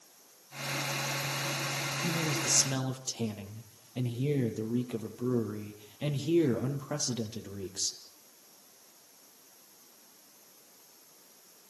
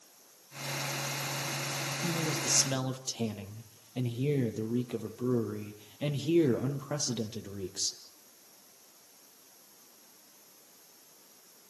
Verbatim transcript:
And there was the smell of tanning, and here the reek of a brewery, and here unprecedented reeks.